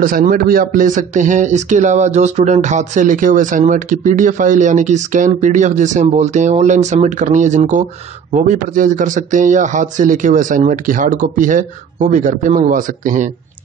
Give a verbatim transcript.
Assignment भी आप ले सकते हैं। इसके अलावा जो स्टूडेंट हाथ से लिखे हुए असाइनमेंट की पीडीएफ फाइल यानी कि स्कैन पीडीएफ जिसे हम बोलते हैं ऑनलाइन सबमिट करनी है जिनको, वो भी परचेज कर सकते हैं, या हाथ से लिखे हुए असाइनमेंट की हार्ड कॉपी है वो भी घर पे मंगवा सकते हैं।